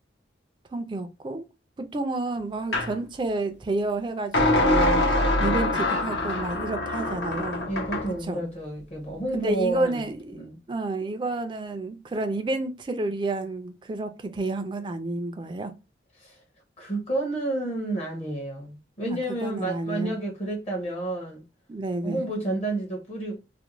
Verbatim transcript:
텅 비었고, 보통은 막 전체 대여해가지고 이벤트도 하고 막 이렇게 하잖아요. 예, 그렇죠. 그렇죠. 이게 뭐 근데 이거는 어 이거는 그런 이벤트를 위한 그렇게 대여한 건 아닌 거예요. 그거는 아니에요. 왜냐면 아, 마, 만약에 그랬다면 네네. 홍보 전단지도 뿌리고